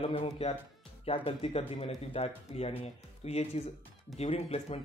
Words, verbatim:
मैं हूँ कि यार क्या गलती कर दी मैंने, क्यों टैग लिया नहीं है। तो ये चीज़ ड्यूरिंग प्लेसमेंट